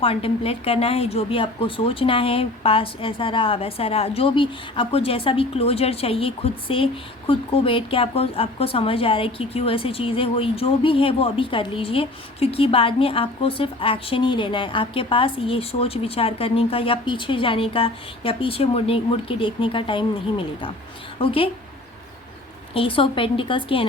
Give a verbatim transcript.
Contemplate करना है, जो भी आपको सोचना है, पास ऐसा रहा वैसा रहा, जो भी आपको जैसा भी क्लोजर चाहिए खुद से, खुद को बैठ के आपको आपको समझ आ रहा है कि क्यों ऐसी चीज़ें हुई, जो भी है वो अभी कर लीजिए, क्योंकि बाद में आपको सिर्फ एक्शन ही लेना है। आपके पास ये सोच विचार करने का या पीछे जाने का या पीछे मुड़ने मुड़ के देखने का टाइम नहीं मिलेगा। ओके, एस ऑफ पेंटिकल्स की